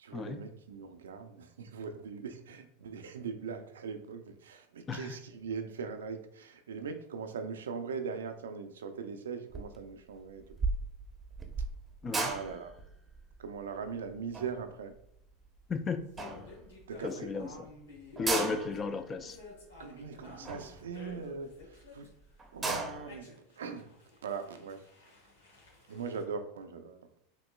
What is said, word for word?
Tu vois, ouais. Le mec qui nous regarde, il voit des, des, des blagues à l'époque. Mais qu'est-ce qu'ils viennent faire là? Et les mecs, ils commencent à nous chambrer derrière. Tu sais, on est sur le télésiège, ils commencent à nous chambrer et tout. Ouais. Voilà. Comme on leur a mis la misère après. Ça, c'est bien ça. Toujours remettre les gens à leur place. Mais comment ça se fait euh... Voilà, ouais. Et moi j'adore, moi j'adore.